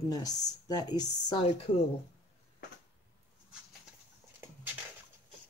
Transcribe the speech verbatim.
goodness, that is so cool.